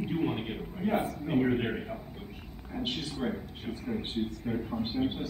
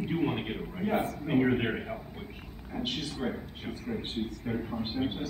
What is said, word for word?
You do want to get it right. Yes. And you're there to help. And she's great. She's great. She's very conscientious.